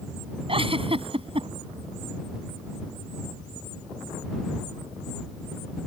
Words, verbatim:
(no speech)